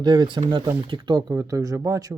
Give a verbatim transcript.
Дивиться мене там у тіктоку, ви той вже бачив.